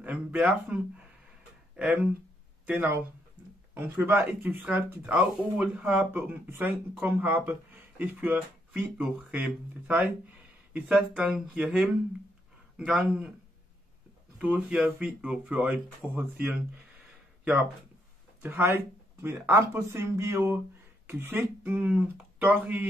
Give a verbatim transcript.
ähm, werfen. Ähm, genau. Und für was ich die Schreibtisch auch geholt habe und geschenkt bekommen habe, ist für Videocreme. Das heißt, ich setze dann hier hin und dann durch hier Video für euch produzieren. Ja, das heißt, mit Abos im Video, Geschichten, Story,